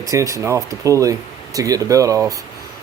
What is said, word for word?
tension off the pulley to get the belt off.